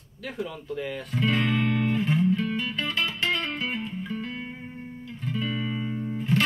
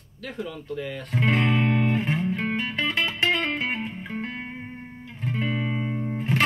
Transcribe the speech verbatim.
でフロントです。